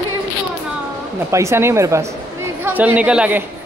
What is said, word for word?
ना पैसा नहीं मेरे पास। चल निकल आगे।